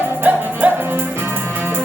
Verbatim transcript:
(no speech)